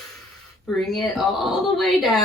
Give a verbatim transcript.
Bring it all the way down.